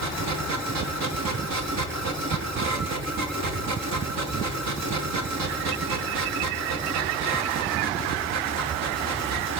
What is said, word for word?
(no speech)